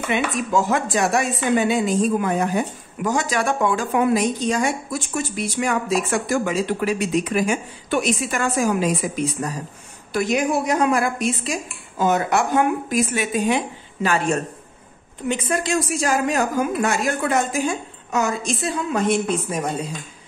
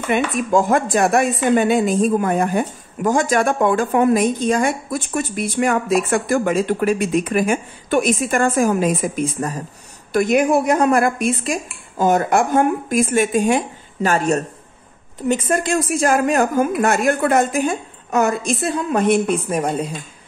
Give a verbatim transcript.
Friends ये बहुत ज़्यादा इसे मैंने नहीं घुमाया है, बहुत ज़्यादा पाउडर फॉर्म नहीं किया है। कुछ कुछ बीच में आप देख सकते हो बड़े टुकड़े भी दिख रहे हैं, तो इसी तरह से हमने इसे पीसना है। तो ये हो गया हमारा पीस के, और अब हम पीस लेते हैं नारियल। तो मिक्सर के उसी जार में अब हम नारियल को डालते हैं और इसे हम महीन पीसने वाले हैं।